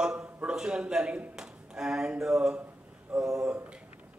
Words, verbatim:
Production and planning, and uh, uh,